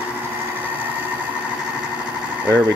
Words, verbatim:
There we